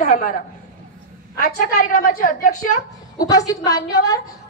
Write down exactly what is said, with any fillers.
हमारा आजच्या कार्यक्रमाचे अध्यक्ष उपस्थित मान्यवर